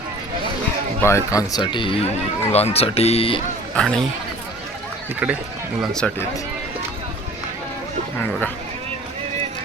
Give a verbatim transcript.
बायकांसाठी, मुलांसाठी आणि इकडे मुलांसाठी आहेत बघा.